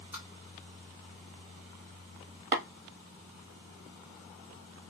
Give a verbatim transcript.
(no speech)